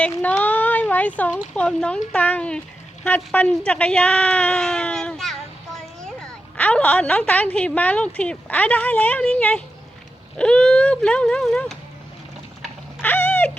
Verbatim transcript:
เด็กน้อยวัยสองขวบน้องตังหัดปั่นจักรยานเอาเหรอน้องตังถีบมาลูกถีบอ่ะได้แล้วนี่ไงอืบเร็วเร็วเร็ว